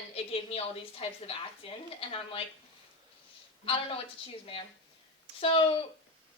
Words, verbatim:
And it gave me all these types of acting, and I'm like, I don't know what to choose, man. So